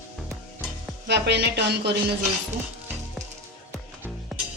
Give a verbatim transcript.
હવે આપણે એને ટર્ન કરીને જોઈશું.